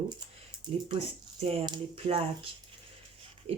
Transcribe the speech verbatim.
les posters, les plaques. Et